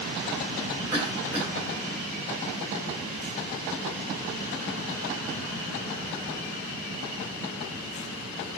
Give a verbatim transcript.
(no speech)